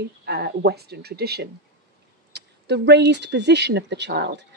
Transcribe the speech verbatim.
uh, Western tradition. The raised position of the child